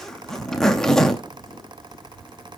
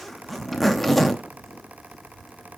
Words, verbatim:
(no speech)